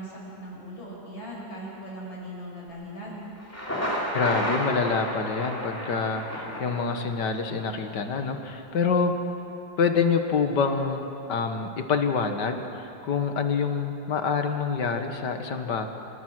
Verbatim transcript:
sakit ng ulo. Yan, kahit walang malinaw na dahilan. Grabe, malala pala yan pagka yung mga senyales ay nakita na, no? Pero pwede niyo po bang um, ipaliwanag kung ano yung maaring mangyari sa isang bata